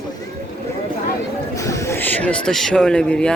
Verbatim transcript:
Şurası da şöyle bir yer.